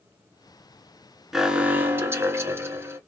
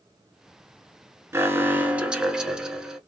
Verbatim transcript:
Enemy detected.